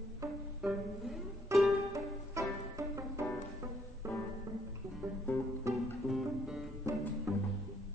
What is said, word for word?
(no speech)